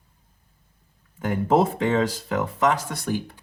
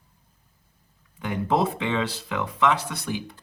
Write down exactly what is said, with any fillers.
Then both bears fell fast asleep